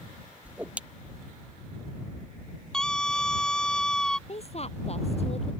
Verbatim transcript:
They sat thus till it would